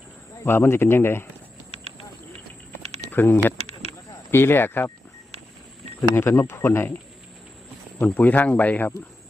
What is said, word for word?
ว่ามันจะเป็นยังไงเพิ่งเห็ดปีแรกครับเพิ่งให้เพิ่นมาพ่นให้พ่นปุ๋ยทางใบครับ